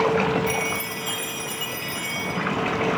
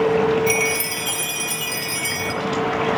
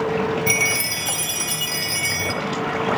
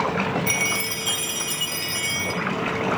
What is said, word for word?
(no speech)